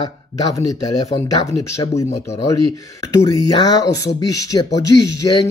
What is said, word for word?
dawny telefon, dawny przebój Motorola, który ja osobiście po dziś dzień